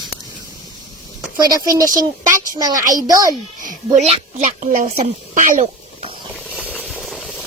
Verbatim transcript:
For the finishing touch, mga idol, bulaklak ng sampalok.